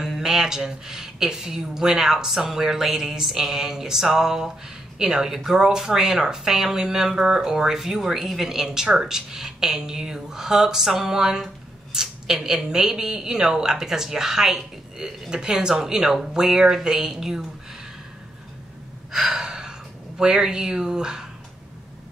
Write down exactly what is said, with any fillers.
Imagine if you went out somewhere, ladies, and you saw, you know, your girlfriend or a family member, or if you were even in church and you hug someone, and, and maybe, you know, because your height depends on, you know, where they, you, where you,